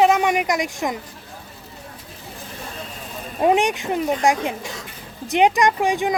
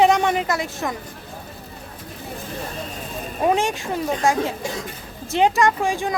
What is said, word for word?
সেরা মানের কালেকশন, অনেক সুন্দর। দেখেন যেটা প্রয়োজন